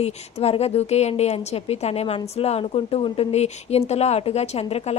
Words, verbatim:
త్వరగా దూకేయండి అని చెప్పి తనే మనసులో అనుకుంటూ ఉంటుంది. ఇంతలో అటుగా చంద్రకళ